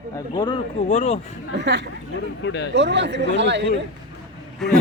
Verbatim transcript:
গরুর গরু গরুর খুঁড়ে গরু আছে গরু